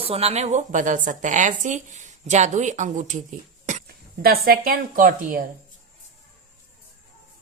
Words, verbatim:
सोना में वो बदल सकता है। ऐसी जादुई अंगूठी थी। The second courtier.